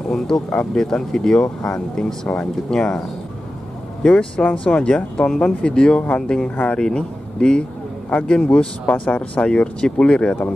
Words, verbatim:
untuk updatean video hunting selanjutnya. Yowes, langsung aja tonton video hunting hari ini di Agen Bus Pasar Sayur Cipulir ya teman-teman.